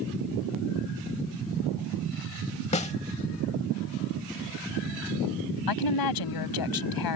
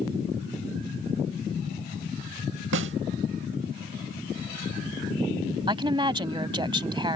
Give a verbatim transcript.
I can imagine your objection to Harry.